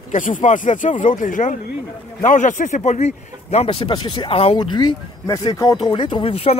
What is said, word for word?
Qu'est-ce que vous pensez de ça, vous autres, les jeunes? Non, je sais, c'est pas lui. Non, mais c'est parce que c'est en haut de lui, mais c'est contrôlé. Trouvez-vous ça